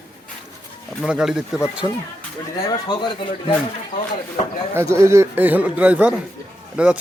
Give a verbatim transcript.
আপনারা গাড়ি দেখতে পাচ্ছেন। এই যে এই হলো ড্রাইভার, এটা যাচ্ছে